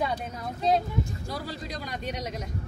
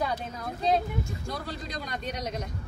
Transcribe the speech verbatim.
बता देना, okay. Normal video बना दी रहा लग